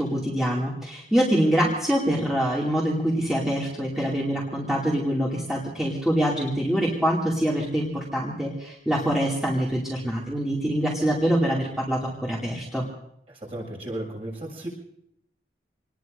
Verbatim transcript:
quotidiana. Io ti ringrazio per il modo in cui ti sei aperto e per avermi raccontato di quello che è stato che è il tuo viaggio interiore e quanto sia per te importante la foresta nelle tue giornate. Quindi ti ringrazio davvero per aver parlato a cuore aperto. È stata una piacevole conversazio